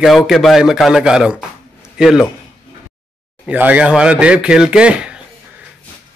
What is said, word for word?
क्या okay bye, मैं खाना खा रहा हूँ। ये लो, ये आ गया हमारा देव खेल के।